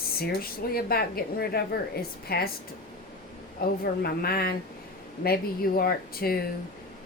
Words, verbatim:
seriously about getting rid of her. It's passed over my mind. Maybe you aren't too.